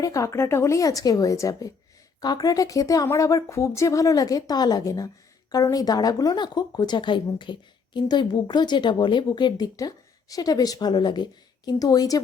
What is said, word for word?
কাঁকড়াটা হলেই আজকে হয়ে যাবে। কাঁকড়াটা খেতে আমার আবার খুব যে ভালো লাগে তা লাগে না, কারণ এই দাঁড়াগুলো না খুব খোঁচা খাই মুখে, কিন্তু ওই বুগড়ো যেটা বলে বুকের দিকটা সেটা বেশ ভালো লাগে। কিন্তু ওই যে